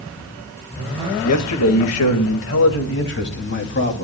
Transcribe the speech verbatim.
Yesterday you showed an intelligent interest in my problem.